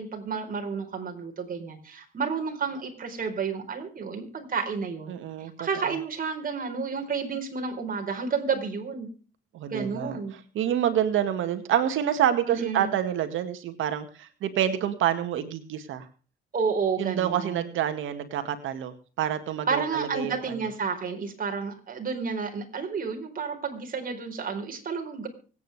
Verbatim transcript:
'Pag ma marunong kang magluto ganyan, marunong kang i-preserve ba yung alam mo yun, yung pagkain na yun. Mm, Makakain totoo. mo siya hanggang ano, yung cravings mo ng umaga hanggang gabi yun, Oh, 'di ba? gano'n. Yun yung maganda naman dun. Ang sinasabi kasi Mm. ata nila diyan is yung parang depende kung paano mo igigisa. Oo, Yun daw kasi gano'n. nag-aano yan, nagkakatalo para tumagal Parang nga talaga ang yung dating niya ano. sa'kin is parang, ah, dun niya na na alam mo yun, yung parang paggisa niya dun sa ano is talagang ga